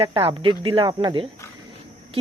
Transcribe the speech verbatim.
একটা আপডেট দিলাম আপনাদের। কি